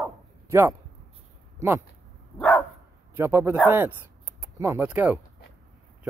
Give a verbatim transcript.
Jump. Come on. Jump over the fence. Come on, let's go.